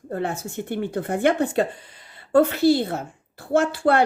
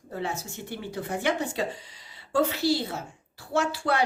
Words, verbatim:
la société Mythophasia, parce que offrir trois toiles